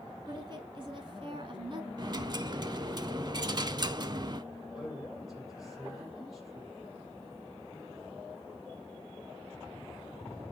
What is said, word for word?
But if it is an affair of nothing... I wanted to save the mystery.